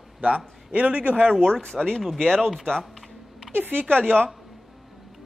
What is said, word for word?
tá? Ele liga o Hairworks ali no Geralt, tá? E fica ali, ó,